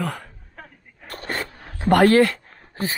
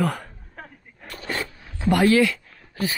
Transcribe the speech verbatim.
भाई ये